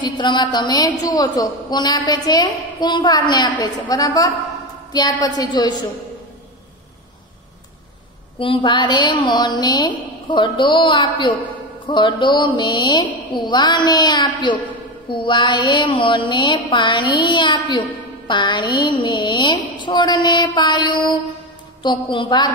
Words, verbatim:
ચિત્રમાં તમે જુઓ છો કોને આપે છે? કુંભારને આપે છે, બરાબર. ત્યાર પછી જોઈશું કુંભારે મને ઘડો આપ્યો, ઘડો મેં કુવાને આપ્યો, કુવાએ મને પાણી આપ્યું, પાણી મેં છોડને પાયું. તો કુંભાર